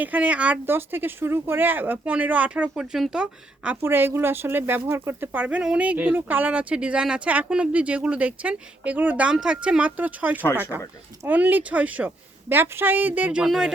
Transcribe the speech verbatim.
এখানে আট দশ থেকে শুরু করে পনেরো আঠারো পর্যন্ত আপুরা এগুলো আসলে ব্যবহার করতে পারবেন। অনেকগুলো কালার আছে, ডিজাইন আছে। এখন অবধি যেগুলো দেখছেন এগুলোর দাম থাকছে মাত্র ছয়শো টাকা, অনলি ছয়শো। ব্যবসায়ীদের জন্য